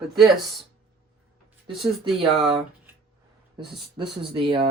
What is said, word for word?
But this, this is the, uh, this is, this is the, uh,